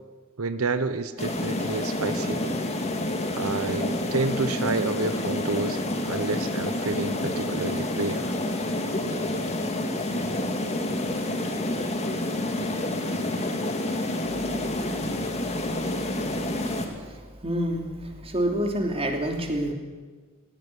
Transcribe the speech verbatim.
Vindaloo is definitely spicy. I tend to shy away from those unless I'm feeling particularly brave. Hmm. So it was an adventure.